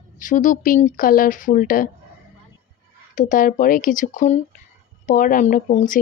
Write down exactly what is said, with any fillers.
শুধু pink colour ফুলটা। তো তারপরে কিছুক্ষণ পর আমরা পৌঁছে